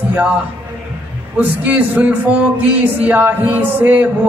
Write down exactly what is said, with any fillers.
सियाह, उसकी जुल्फों की सियाही से हुआ